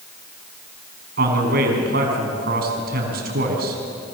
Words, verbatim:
On their way, the platform crossed the Thames twice.